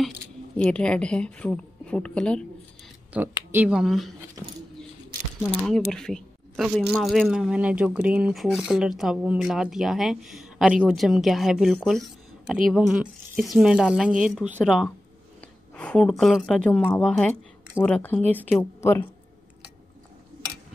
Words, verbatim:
ये रेड है fruit food colour. तो इब हम बनाएंगे बर्फ़ी। तो अभी मावे में मैंने जो ग्रीन फूड कलर था वो मिला दिया है और ये जम गया है बिल्कुल। और अब हम इसमें डालेंगे दूसरा फूड कलर का जो मावा है वो रखेंगे इसके ऊपर।